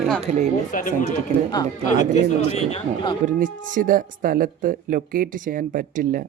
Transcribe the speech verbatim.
മേഖലയിൽ സഞ്ചരിക്കുന്ന ഇലക്ട്രോൺ അതിനെ നമുക്ക് ഒരു നിശ്ചിത സ്ഥലത്ത് ലൊക്കേറ്റ് ചെയ്യാൻ പറ്റില്ല